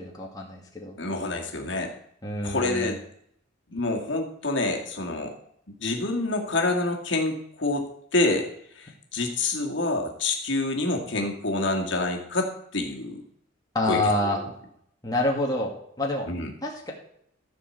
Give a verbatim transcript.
るかわかんないですけど。わかんないですけどね。これで、もうほんとね、その、自分の体の健康って、実は地球にも健康なんじゃないかっていう声がああ、なるほど。ま、でも、うん。確か